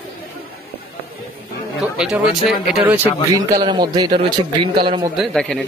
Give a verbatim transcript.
তো এটা রয়েছে এটা রয়েছে গ্রিন কালারের মধ্যে, এটা রয়েছে গ্রিন কালারের মধ্যে দেখেন।